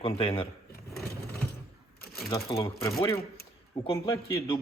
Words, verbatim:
контейнер для столових приборів. У комплекті до